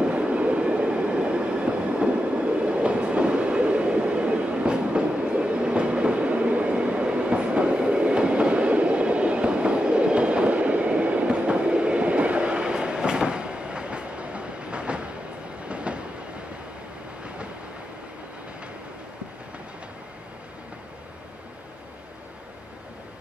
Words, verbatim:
(no speech)